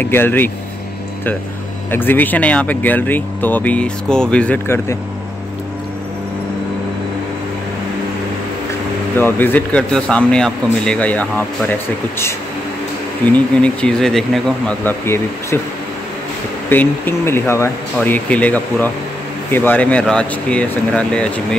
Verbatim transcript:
Gallery, तो exhibition है यहाँ पे गैलरी, तो अभी इसको विज़िट करते हैं। तो विज़िट करते हो सामने आपको मिलेगा यहाँ पर ऐसे कुछ यूनिक यूनिक चीज़ें देखने को, मतलब कि ये भी सिर्फ पेंटिंग में लिखा हुआ है। और ये किले का पूरा के बारे में राजकीय संग्रहालय अजमेर